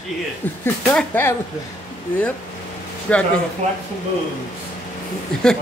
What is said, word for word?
Shit. Yep. Got to flex some moves.